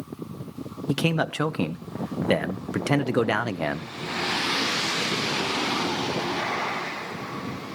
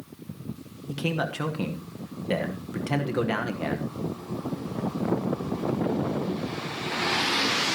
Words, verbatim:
He came up choking, then pretended to go down again.